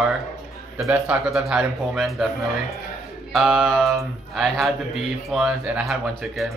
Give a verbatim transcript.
The best tacos I've had in Pullman, definitely. Um, I had the beef ones and I had one chicken.